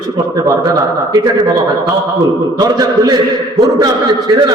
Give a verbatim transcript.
করতে পারবে না, এটাকে বলা হয় তাওয়াক্কুল। দরজা খুলে গরুটা আপনি ছেড়ে